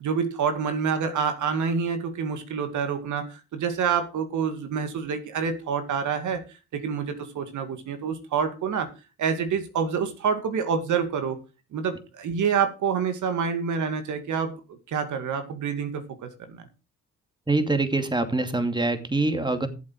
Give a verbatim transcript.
जो भी थॉट मन में अगर आ आना ही है क्योंकि मुश्किल होता है रोकना, तो जैसे आपको महसूस हो जाए कि अरे थॉट आ रहा है, लेकिन मुझे तो सोचना कुछ नहीं है। तो उस थॉट को ना एज़ इट इज़ ऑब्ज़र्व उस थॉट को भी ऑब्ज़र्व करो। मतलब ये आपको हमेशा माइंड में रहना चाहिए कि आप क्या कर रहे हो, आपको ब्रीथिंग पे फ़ोकस करना है। सही तरीके से आपने समझाया कि अगर